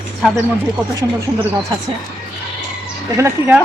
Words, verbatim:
ছাদের মধ্যে কত সুন্দর সুন্দর গাছ আছে। এগুলো কি গাছ?